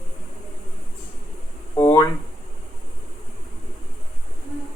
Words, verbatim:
Oi.